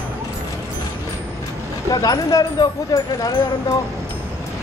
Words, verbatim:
자, 나는 아름다워 포즈 할게. 나는 아름다워.